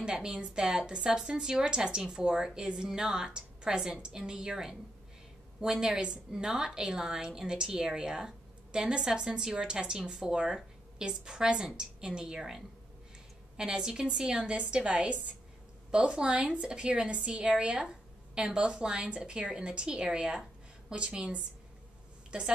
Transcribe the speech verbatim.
That means that the substance you are testing for is not present in the urine. When there is not a line in the T area, then the substance you are testing for is present in the urine. And as you can see on this device, both lines appear in the C area and both lines appear in the T area, which means